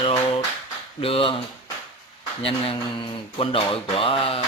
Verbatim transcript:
đưa nhân quân đội của